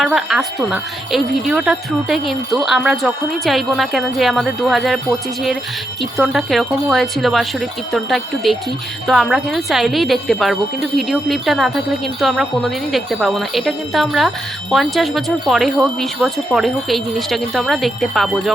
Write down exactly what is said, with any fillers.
বারবার আসতো না। এই ভিডিওটা থ্রুতে কিন্তু আমরা যখনই চাইবো না কেন যে আমাদের দু হাজার পঁচিশের কীর্তনটা কীরকম হয়েছিল, বাৎসরিক কীর্তনটা একটু দেখি, তো আমরা কিন্তু চাইলেই দেখতে পারবো, কিন্তু ভিডিও ক্লিপটা না থাকলে কিন্তু আমরা কোনোদিনই দেখতে পাবো না। এটা কিন্তু আমরা পঞ্চাশ বছর পরে হোক, বিশ বছর পরে হোক, এই জিনিসটা কিন্তু আমরা দেখতে পাবো।